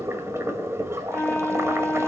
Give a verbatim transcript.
(no speech)